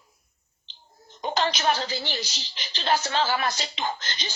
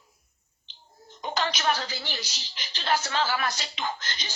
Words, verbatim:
Ou quand tu vas revenir ici, tu dois seulement ramasser tout.